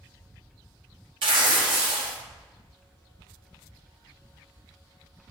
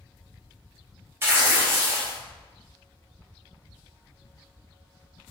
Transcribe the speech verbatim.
(no speech)